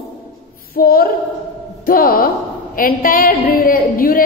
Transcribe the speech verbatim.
for the entire duration